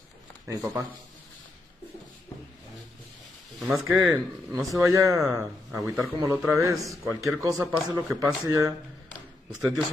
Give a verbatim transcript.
de mi papá. Nomás que no se vaya a agüitar como la otra vez. Cualquier cosa, pase lo que pase, ya usted dio su